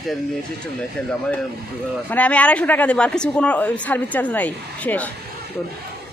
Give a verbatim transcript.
মানে আমি আড়াইশো টাকা দেবো, আর কিছু কোনো সার্ভিস চার্জ নাই, শেষ।